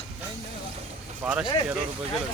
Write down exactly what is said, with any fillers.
बाराशे तेरा रुपये किलो.